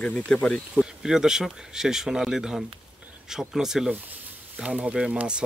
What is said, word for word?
নিতে পারি। প্রিয় দর্শক, সেই সোনালী ধান স্বপ্ন ছিল, ধান হবে, মাছ